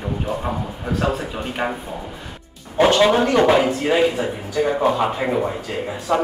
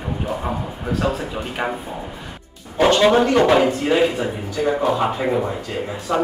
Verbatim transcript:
用咗暗門去修飾咗呢間房。我坐緊呢個位置咧，其實原即係一個客廳嘅位置嚟嘅。